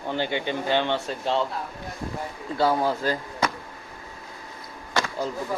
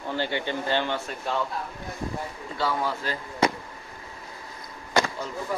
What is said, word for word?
অনেক আইটেম ভ্যাম আছে, গাম গাম আছে অল্প